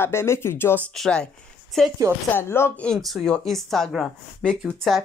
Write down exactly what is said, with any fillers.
abeg make you just try take your time log into your Instagram make you type